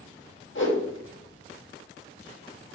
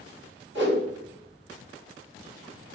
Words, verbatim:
(no speech)